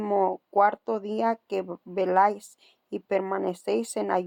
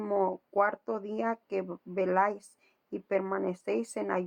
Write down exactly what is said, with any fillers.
cuarto día que veláis y permanecéis en ayuno.